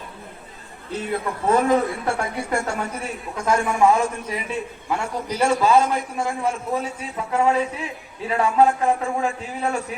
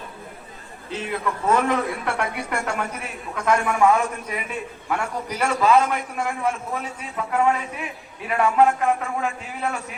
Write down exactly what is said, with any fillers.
ఈ యొక్క ఫోన్లు ఎంత తగ్గిస్తే ఎంత మంచిది. ఒకసారి మనం ఆలోచన చేయండి. మనకు పిల్లలు భారం అవుతున్నారని వాళ్ళు ఫోన్లు ఇచ్చి పక్కన పడేసి ఈనాడు అమ్మలక్కలందరూ కూడా టీవీలలో